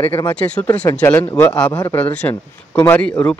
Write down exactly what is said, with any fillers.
कार्यक्रमाचे सूत्रसंचालन व आभार प्रदर्शन कुमारी रूप